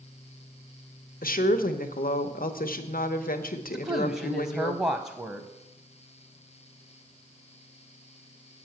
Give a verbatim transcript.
Assuredly, Niccolo, else I should not have ventured to interrupt you when you... Seclusion is her watchword.